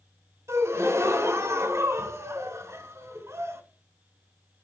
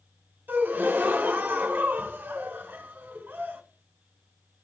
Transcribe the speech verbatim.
(no speech)